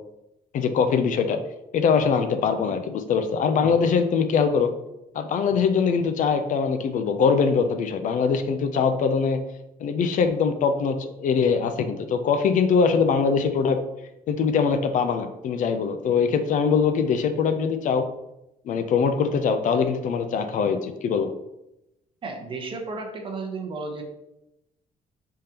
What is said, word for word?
এই যে কফির বিষয়টা, এটা আসলে আনতে পারবো না আর কি, বুঝতে পারছো? আর বাংলাদেশে তুমি খেয়াল করো, আর বাংলাদেশের জন্য কিন্তু চা একটা মানে কি বলবো গর্বের কথা বিষয়। বাংলাদেশ কিন্তু চা উৎপাদনে মানে বিশ্বে একদম টপ নচ এরিয়ায় আছে কিন্তু। তো কফি কিন্তু আসলে বাংলাদেশি প্রোডাক্ট তুমি তেমন একটা পাবা না, তুমি যাই বলো। তো এক্ষেত্রে আমি বলবো কি, দেশের প্রোডাক্ট যদি চাও মানে প্রমোট করতে চাও, তাহলে কিন্তু তোমার চা খাওয়া উচিত, কি বলো? হ্যাঁ, দেশীয় প্রোডাক্টের কথা যদি তুমি বলো যে